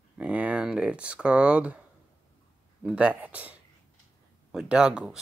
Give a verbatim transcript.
And it's called That with Doggos.